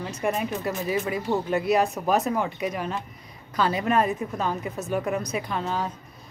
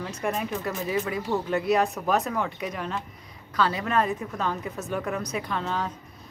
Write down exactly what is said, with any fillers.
Comments करें, क्योंकि मुझे भी बड़ी भूख लगी। आज सुबह से मैं उठ के जो है ना खाने बना रही थी। खुदा के फजलो करम से खाना